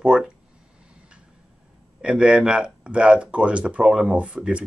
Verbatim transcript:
port. And then uh, that causes the problem of